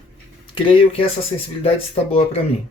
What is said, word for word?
Creio que essa sensibilidade está boa para mim.